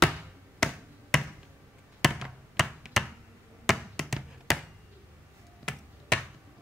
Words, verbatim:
(no speech)